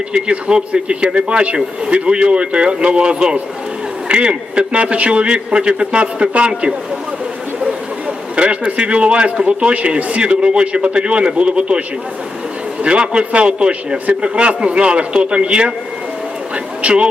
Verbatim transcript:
Якісь хлопці, яких я не бачив, відвоюють Новоазовськ. Ким? п'ятнадцять чоловік проти п'ятнадцяти танків. Решта всі в Іловайську в оточенні, всі добровольчі батальйони були в оточенні. Два кольця оточення. Всі прекрасно знали, хто там є, чого